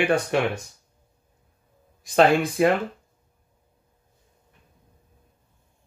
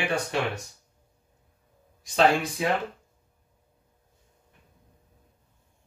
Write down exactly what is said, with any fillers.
das câmeras. Está reiniciando.